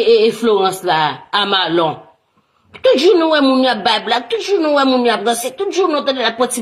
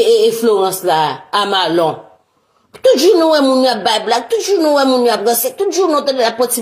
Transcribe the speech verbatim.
influence là à Malon. Toujours nous, on a Bible, toujours nous, on a Bible, toujours nous, on a